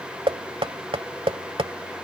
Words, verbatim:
(no speech)